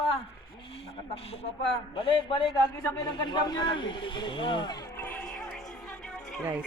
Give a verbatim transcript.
Nakatakbo ka pa. Balik, balik. Agis ang kinang gandam niyan. Guys.